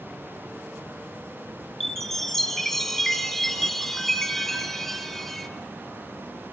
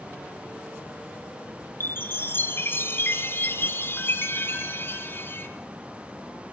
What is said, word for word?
(no speech)